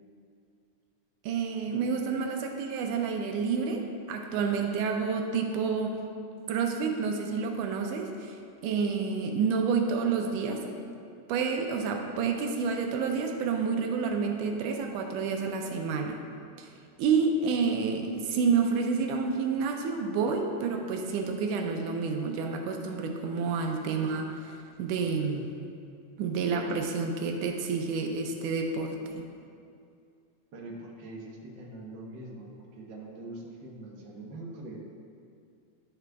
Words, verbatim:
Eh, me gustan más las actividades al aire libre. Actualmente hago tipo CrossFit, no sé si lo conoces. Eh, no voy todos los días. Puede, o sea, puede que sí vaya todos los días, pero muy regularmente tres a cuatro días a la semana. Y eh, si me ofreces ir a un gimnasio, voy, pero pues siento que ya no es lo mismo. Ya me acostumbré como al tema de, de la presión que te exige este deporte. Pero ¿y por qué dices que ya no es lo mismo? Porque ya no te gusta el gimnasio. A mí me gusta ir.